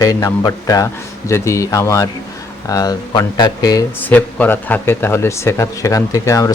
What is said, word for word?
সেই নাম্বারটা যদি আমার কন্ট্যাক্টে সেভ করা থাকে তাহলে সেখান সেখান থেকে আমরা